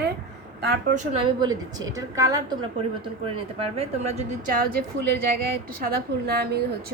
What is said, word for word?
তারপর শোনো আমি বলে দিচ্ছি, এটার কালার তোমরা পরিবর্তন করে নিতে পারবে। তোমরা যদি চাও যে ফুলের জায়গায় একটা সাদা ফুল না, আমি হচ্ছে